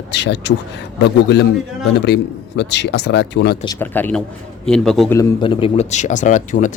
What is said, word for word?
ትሻችሁ በጎግልም በንብሬም ሁለት ሺህ አስራ አራት የሆነ ተሽከርካሪ ነው። ይሄን በጎግልም በንብሬም ሁለት ሺህ አስራ አራት የሆነ